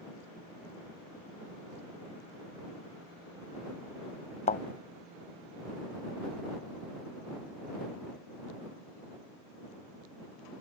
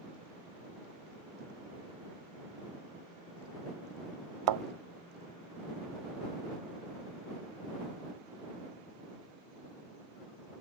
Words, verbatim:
(no speech)